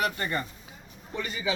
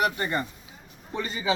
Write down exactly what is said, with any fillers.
টাকা পলিসি